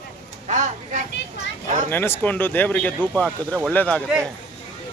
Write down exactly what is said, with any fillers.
ಅವ್ರು ನೆನೆಸ್ಕೊಂಡು ದೇವರಿಗೆ ಧೂಪ ಹಾಕಿದ್ರೆ ಒಳ್ಳೇದಾಗುತ್ತೆ.